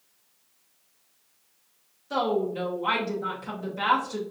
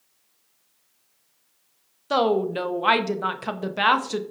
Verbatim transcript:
Oh, no, I did not come to Bath to